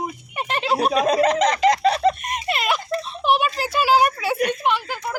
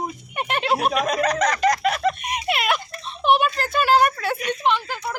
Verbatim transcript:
আমার পেছনে আমার প্রেসিডেন্ট স্পন্সর